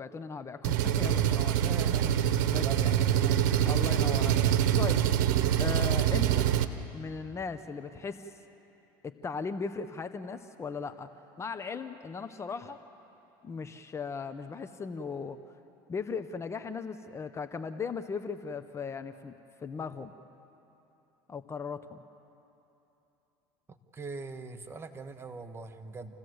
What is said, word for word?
Betona nabe ako. الله ينور عليك. طيب آه انت من الناس اللي بتحس التعليم بيفرق في حياة الناس ولا لا؟ مع العلم ان انا بصراحة مش آه مش بحس انه بيفرق في نجاح الناس بس آه كماديا، بس بيفرق في, في يعني في, في دماغهم او قراراتهم. اوكي، سؤالك جميل قوي والله بجد.